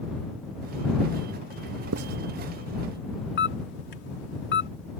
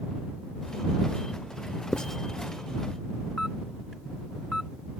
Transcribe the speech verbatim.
(no speech)